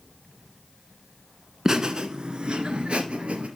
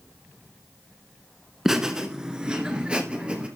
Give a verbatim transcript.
(no speech)